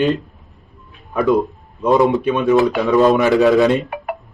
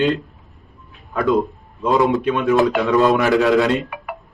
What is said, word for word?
అటు గౌరవ ముఖ్యమంత్రి వాళ్ళు చంద్రబాబు నాయుడు గారు కానీ